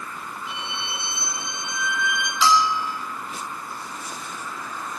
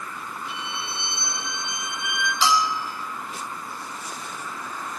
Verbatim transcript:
(no speech)